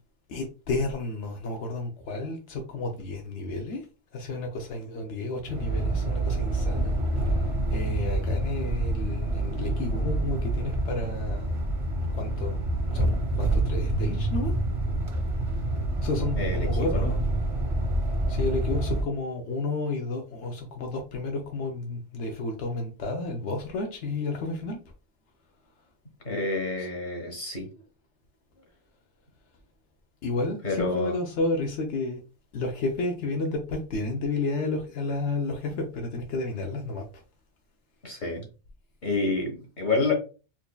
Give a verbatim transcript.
eterno, no me acuerdo en cuál, son como diez niveles, hace una cosa, son diez, ocho niveles, una cosa insana. Eh, acá en el, en el X uno como que tienes para, ¿cuánto? O sea, ¿cuánto? ¿tres stage no? O sea, son eh, el X uno, ¿no? Sí, el X uno son como uno y dos, o son como dos primeros como de dificultad aumentada, el boss rush y el jefe final. Eh, sí. Igual Pero... siempre me ha causado risa que los jefes que vienen después tienen debilidades a los, a la, los jefes, pero tienes que adivinarlas nomás. Sí. Y igual